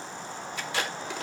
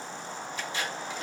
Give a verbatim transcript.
(no speech)